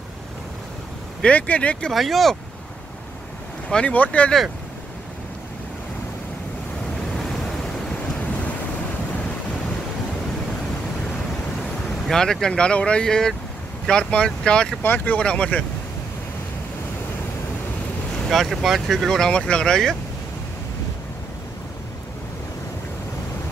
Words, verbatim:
देख के देख के भाइयों, पानी बहुत तेज है। यहाँ तक अंदाजा हो रहा है ये चार पाँच चार से पाँच किलो का रामस है। चार से पाँच छः किलो रामस लग रहा है ये।